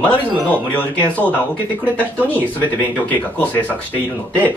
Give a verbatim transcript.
学びズムの無料受験相談を受けてくれた人に全て勉強計画を制作しているので、